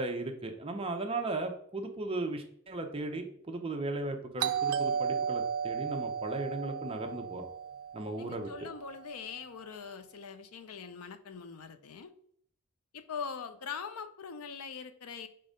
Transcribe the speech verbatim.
இருக்கு. நம்ம அதனால புது புது விஷயங்கள தேடி, புது புது வேலைவாய்ப்புகள், புது புது படிப்புகள தேடி நம்ம பல இடங்களுக்கு நகர்ந்து போறோம். நம்ம ஊர நீங்க விட்டு. சொல்லும் பொழுதே ஒரு சில விஷயங்கள் என் மனக்கண் முன் வருது. இப்போ கிராமப்புறங்கள்ல இருக்கிற